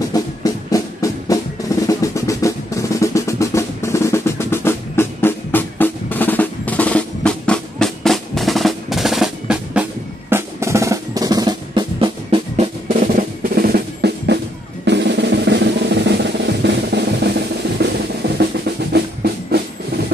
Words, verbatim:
(no speech)